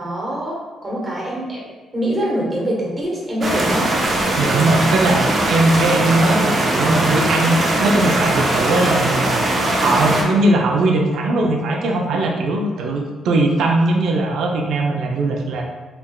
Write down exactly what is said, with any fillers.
Đó, có một cái em em Mỹ rất là nổi tiếng về tiền tips, em biết điều đó. Dạ đúng rồi, tức là em xem á, nó là một cái kiểu là họ giống như là họ quy định thẳng luôn thì phải, chứ hông phải là, kiểu, tự tùy tâm giống như là ở Việt Nam mình làm du lịch là